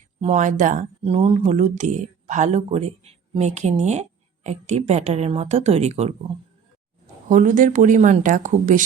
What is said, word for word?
ময়দা, নুন, হলুদ দিয়ে ভালো করে মেখে নিয়ে একটি ব্যাটারের মতো তৈরি করব। হলুদের পরিমাণটা খুব বেশি